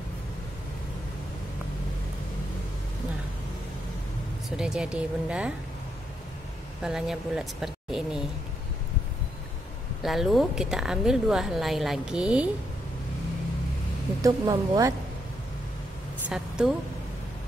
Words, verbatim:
Nah, sudah jadi bunda, kepalanya bulat seperti ini. Lalu kita ambil dua helai lagi untuk membuat satu